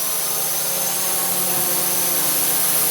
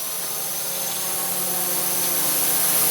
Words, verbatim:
(no speech)